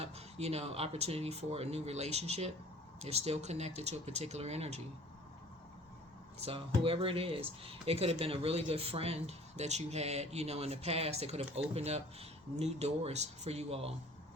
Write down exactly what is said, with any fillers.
you know, opportunity for a new relationship. They're still connected to a particular energy. So whoever it is, it could have been a really good friend that you had, you know, in the past. It could have opened up new doors for you all.